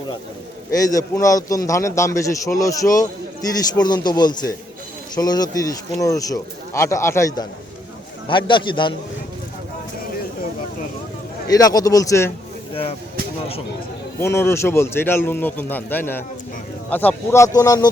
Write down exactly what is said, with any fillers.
এই যে পুনরাতন ধানের দাম বেশি, ষোলোশো তিরিশ পর্যন্ত বলছে, ষোলোশো তিরিশ, পনেরোশো, আট আঠাশ ধান। ভাইডা কি ধান? এটা কত বলছে? পনেরোশো বলছে। এটা নতুন ধান তাই না? আচ্ছা, পুরাতন আর